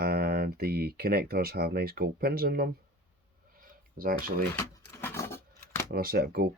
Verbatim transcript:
and the connectors have nice gold pins in them. There's actually another set of gold